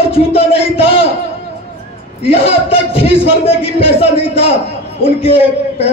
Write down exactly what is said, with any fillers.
जूता नहीं था, यहां तक फीस भरने की पैसा नहीं था उनके